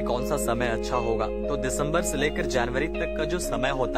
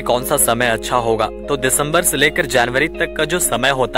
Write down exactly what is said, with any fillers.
कौन सा समय अच्छा होगा, तो दिसंबर से लेकर जनवरी तक का जो समय होता